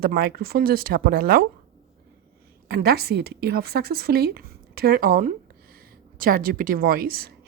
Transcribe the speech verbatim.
the microphone, just tap on allow, and that's it. You have successfully turned on ChatGPT voice.